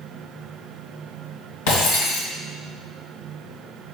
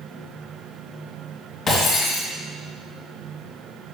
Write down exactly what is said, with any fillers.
(no speech)